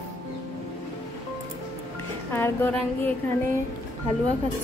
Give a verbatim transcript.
আর গৌরাঙ্গী এখানে হালুয়া খাচ্ছে।